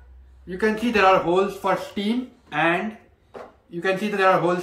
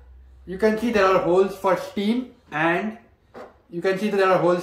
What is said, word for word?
You can see there are holes for steam, and you can see that there are holes